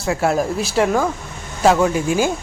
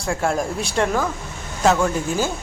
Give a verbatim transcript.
ಸಾಸಿವೆ ಕಾಳು ಇವಿಷ್ಟನ್ನು ತಗೊಂಡಿದ್ದೀನಿ.